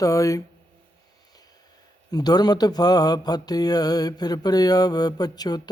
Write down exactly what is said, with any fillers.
ਤਾਏ। ਦੁਰਮਤਿ ਫਾਹਾ ਫਤਿਐ ਫਿਰ ਪਰਿਆਵੈ ਪਛੁਤ।